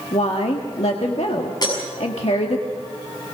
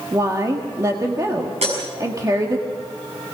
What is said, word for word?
Why? Let them go and carry the